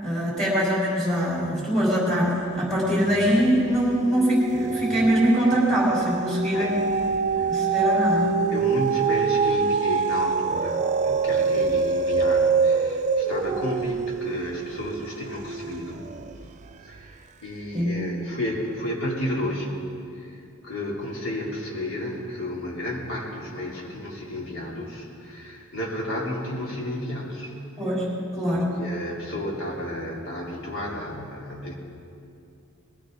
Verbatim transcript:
até mais ou menos às duas da tarde. A partir daí não, não fiquei, fiquei mesmo incontactável, sem conseguir aceder a nada. Eu muitas vezes que enviei na altura, ou que alguém enviar, estava convicto que as pessoas os tinham recebido. E foi, foi a partir de hoje que comecei a perceber que uma grande parte dos mails que tinham sido enviados, na verdade não tinham sido enviados. Pois, claro. E a pessoa estava, estava habituada